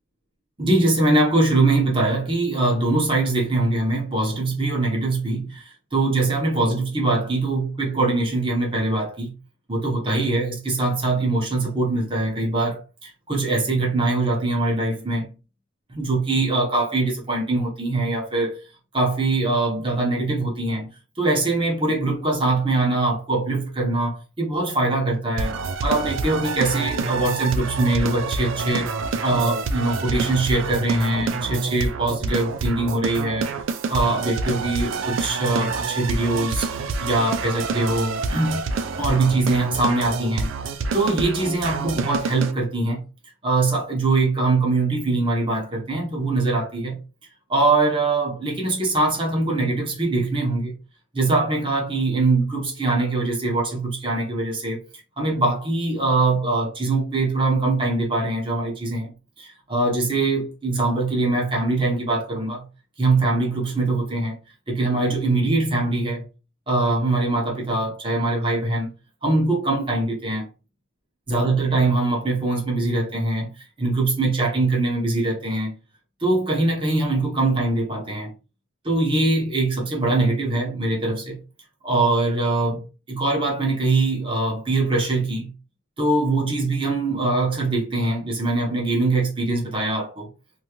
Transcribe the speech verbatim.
जी, जैसे मैंने आपको शुरू में ही बताया कि अ, दोनों साइड्स देखने होंगे हमें, पॉज़िटिव्स भी और नेगेटिव्स भी। तो जैसे आपने पॉज़िटिव्स की बात की, तो क्विक कोऑर्डिनेशन की हमने पहले बात की, वो तो होता ही है। इसके साथ-साथ इमोशनल सपोर्ट मिलता है। कई बार कुछ ऐसी घटनाएँ हो जाती हैं हमारी लाइफ़ में जो कि अ, काफ़ी डिसअपॉइंटिंग होती हैं या फिर काफ़ी अ, ज़्यादा नेगेटिव होती हैं। तो ऐसे में पूरे ग्रुप का साथ में आना, आपको अपलिफ्ट करना, ये बहुत फ़ायदा करता है। और आप देखते हो कि कैसे अ, व्हाट्सएप ग्रुप्स में लोग अच्छे-अच्छे अ, यू नो कोटेशंस शेयर कर रहे हैं, अच्छे-अच्छे पॉजिटिव थिंकिंग हो रही है। अ, आप देखते हो कि कुछ अ, अच्छे वीडियोज़ या कह सकते हो और भी चीज़ें सामने आती हैं। तो ये चीज़ें आपको बहुत हेल्प करती हैं। अ, स जो एक हम कम्युनिटी फीलिंग वाली बात करते हैं, तो वो नज़र आती है। और अ, लेकिन उसके साथ-साथ हमको नेगेटिव्स भी देखने होंगे। जैसा आपने कहा कि इन ग्रुप्स के आने की वजह से, व्हाट्सएप ग्रुप्स के आने की वजह से हमें बाकी अ अ, चीज़ों पे थोड़ा हम कम टाइम दे पा रहे हैं, जो हमारी चीज़ें हैं। अ, जैसे एग्ज़ाम्पल के लिए मैं फैमिली टाइम की बात करूँगा कि हम फैमिली ग्रुप्स में तो होते हैं, लेकिन हमारी जो इमीडिएट फैमिली है अ, हमारे माता-पिता, चाहे हमारे भाई-बहन, हम उनको कम टाइम देते हैं। ज़्यादातर टाइम हम अपने फ़ोन्स में बिज़ी रहते हैं, इन ग्रुप्स में चैटिंग करने में बिज़ी रहते हैं, तो कहीं न कहीं हम इनको कम टाइम दे पाते हैं। तो ये एक सबसे बड़ा नेगेटिव है मेरी तरफ से। और अ, एक और बात मैंने कही अ, पीयर प्रेशर की, तो वो चीज़ भी हम अ, अक्सर देखते हैं। जैसे मैंने अपने गेमिंग का एक्सपीरियंस बताया आपको,